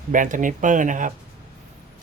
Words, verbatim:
แบรนด์สนิปเปอร์นะครับ